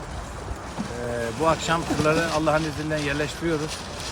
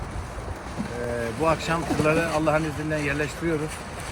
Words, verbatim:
Ee, bu akşam tırları Allah'ın izniyle yerleştiriyoruz.